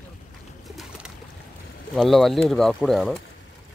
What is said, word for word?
നല്ല വലിയൊരു പാർക്കൂടെയാണ്.